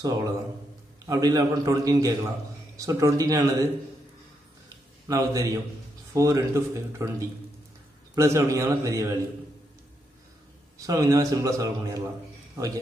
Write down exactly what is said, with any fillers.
So அவ்வளோதான். அப்படி இல்லை அப்புறம் டுவெண்ட்டின்னு கேட்கலாம். ஸோ டுவெண்ட்டினா என்னது நமக்கு தெரியும், four into five twenty plus அப்படிங்கிறதுனால பெரிய வேல்யூ. ஸோ நம்ம இந்த மாதிரி சிம்பிளாக சால்வ் பண்ணிடலாம். ஓகே.